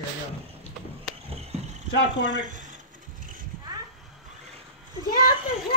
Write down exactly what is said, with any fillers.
Ciao, Cormac.